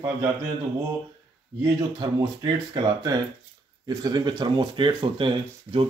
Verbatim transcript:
आप जाते हैं तो वो ये जो थर्मोस्टेट्स कहलाते हैं, इस किस्म के थर्मोस्टेट्स होते हैं जो